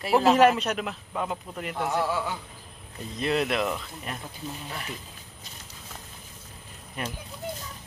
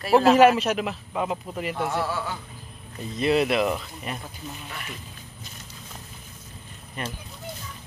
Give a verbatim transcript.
Huwag hilahin masyado ma. Baka maputol yung tansi. Oo, oo, oo. Ayun o. Yan. Yan.